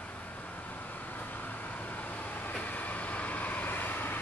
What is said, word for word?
(no speech)